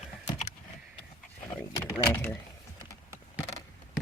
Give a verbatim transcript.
See if I can get it around here.